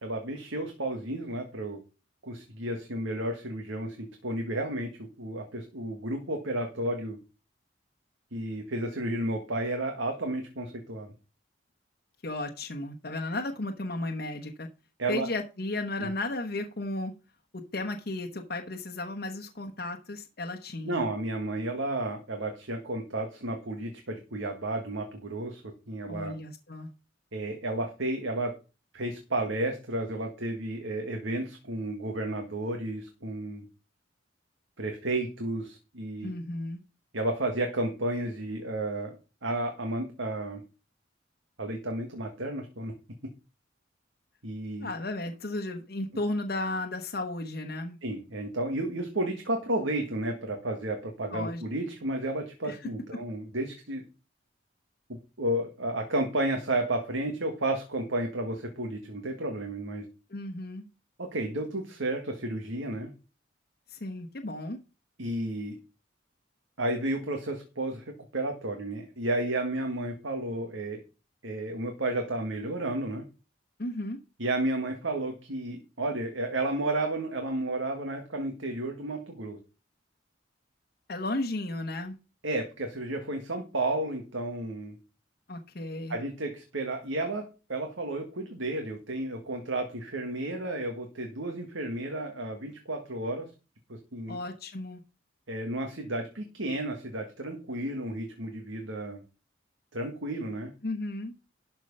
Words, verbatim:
ela mexeu os pauzinhos, né, para eu conseguir, assim, o melhor cirurgião, assim, disponível. Realmente, o a pesso o grupo operatório que fez a cirurgia do meu pai era altamente conceituado. Que ótimo. Tá vendo? Nada como ter uma mãe médica. Ela Pediatria não era hum. nada a ver com o o tema que seu pai precisava, mas os contatos ela tinha. Não, a minha mãe, ela ela tinha contatos na política de Cuiabá, do Mato Grosso, assim, ela, Olha só. eh, ela fez ela fez palestras, ela teve, eh, eventos com governadores, com prefeitos, e Uhum. e ela fazia campanhas de, hã, a aman a aleitamento materno, acho que é o nome. E Ah, é tudo de em torno da da saúde, né. Sim, é, então, e o e os políticos aproveitam, né, para fazer a propaganda Lógico. política, mas ela, tipo assim, então, desde que se o o a a campanha saia para frente, eu faço campanha para você político, não tem problema, mas Uhum. ok, deu tudo certo a cirurgia, né. Sim, que bom. E aí veio o processo pós-recuperatório, né. E aí a minha mãe falou, eh eh, o meu pai já estava melhorando, né. Uhum. E a minha mãe falou que, olha, e ela morava no ela morava na época no interior do Mato Grosso. É longinho, né. É, porque a cirurgia foi em São Paulo, então a Ok. gente teve que esperar. E ela ela falou: "Eu cuido dele, eu tenho eu contrato enfermeira, eu vou ter duas enfermeira a vinte e quatro horas", tipo assim, Ótimo. eh, numa cidade pequena, cidade tranquila, um ritmo de vida tranquilo, né. Uhum.